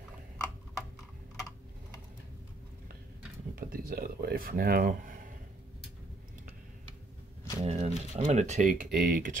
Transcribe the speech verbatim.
Put these out of the way for now. And I'm going to take a guitar